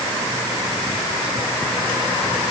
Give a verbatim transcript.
(no speech)